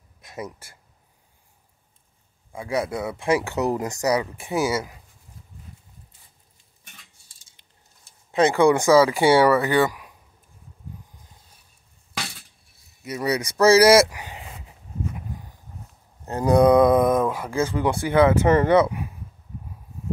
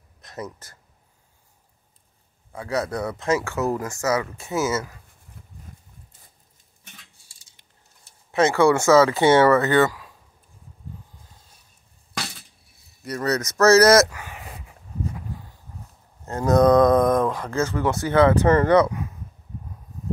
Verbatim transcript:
paint. I got the paint code inside of the can. Paint code inside the can right here. Getting ready to spray that. And uh, I guess we're going to see how it turns out.